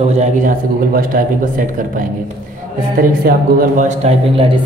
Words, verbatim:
हो जाएगी, जहाँ से गूगल वॉइस टाइपिंग को सेट कर पाएंगे। इस तरीके से आप गूगल वॉइस टाइपिंग